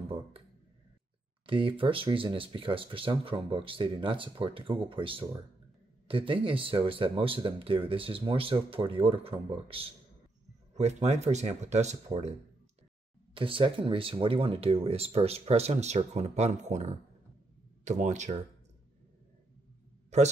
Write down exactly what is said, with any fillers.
Chromebook. The first reason is because for some Chromebooks they do not support the Google Play Store. The thing is so is that most of them do. This is more so for the older Chromebooks. With mine, for example, it does support it. The second reason what you want to do is first press on a circle in the bottom corner, the launcher.